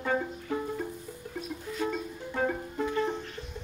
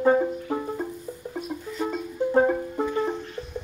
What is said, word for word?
(no speech)